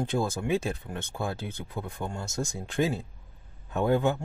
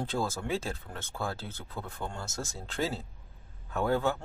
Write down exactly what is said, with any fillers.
Joe was omitted from the squad due to poor performances in training. However,